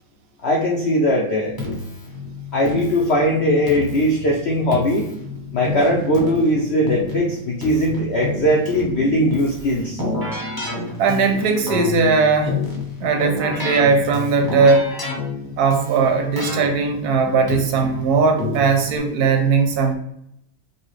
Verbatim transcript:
I can see that uh, I need to find a de-stressing hobby. My current go-to is uh, Netflix, which isn't exactly building new skills. Uh, Netflix is uh, uh, definitely I from that uh, of uh, distracting, uh, but is some more passive learning, some